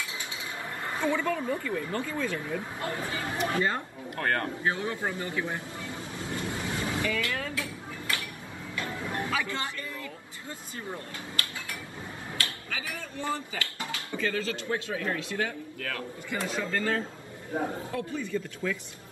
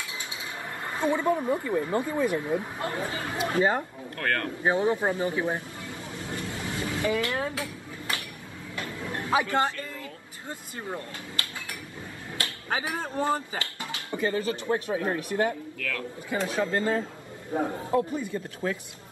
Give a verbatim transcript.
Oh, what about a Milky Way? Milky Ways are good. Yeah? Oh, yeah. Okay, we'll go for a Milky Way. And I got a Tootsie Roll. I didn't want that. Okay, there's a Twix right here. You see that? Yeah. It's kind of shoved in there. Oh, please get the Twix.